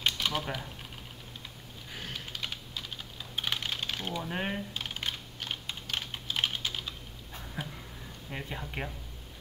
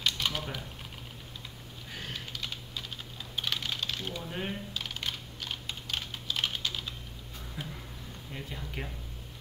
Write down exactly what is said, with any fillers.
Vabbè, 후원을 이렇게 할게요.